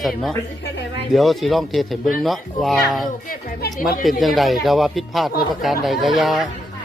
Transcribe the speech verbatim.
สั่นเนาะเดี๋ยวสิลองเทสให้เบิ่งเนาะว่ามันเป็นจังได๋ถ้าว่าผิดพลาดในประการใดก็อย่า